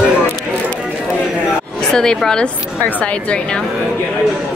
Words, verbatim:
So they brought us our sides right now.